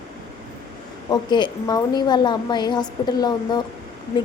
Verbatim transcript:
Okay. మౌని వాళ్ళ అమ్మ ఏ హాస్పిటల్‌లో ఉందో మీకు